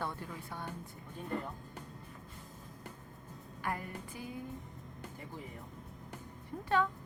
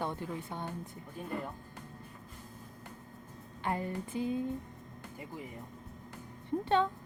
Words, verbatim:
어디로 이사 가는지. 어딘데요? 알지. 대구예요. 진짜?